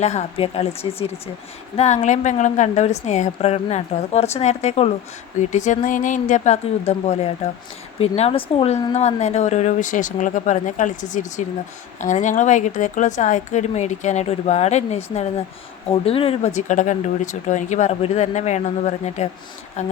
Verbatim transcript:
നല്ല ഹാപ്പിയാണ്, കളിച്ച് ചിരിച്ച്. ഇത് ആങ്ങളെയും പെങ്ങളും കണ്ട ഒരു സ്നേഹപ്രകടനം കേട്ടോ. അത് കുറച്ച് നേരത്തേക്കുള്ളൂ. വീട്ടിൽ ചെന്ന് കഴിഞ്ഞാൽ ഇന്ത്യ പാക്ക് യുദ്ധം പോലെ കേട്ടോ. പിന്നെ അവൾ സ്കൂളിൽ നിന്ന് വന്നതിൻ്റെ ഓരോരോ വിശേഷങ്ങളൊക്കെ പറഞ്ഞ് കളിച്ച് ചിരിച്ചിരുന്നു. അങ്ങനെ ഞങ്ങൾ വൈകിട്ടത്തേക്കുള്ള ചായക്ക് കടി മേടിക്കാനായിട്ട് ഒരുപാട് അന്വേഷിച്ച് നടന്ന് ഒടുവിലൊരു ബജിക്കട കണ്ടുപിടിച്ചു കേട്ടോ. എനിക്ക് ബർബരി തന്നെ വേണമെന്ന് പറഞ്ഞിട്ട്. അങ്ങനെ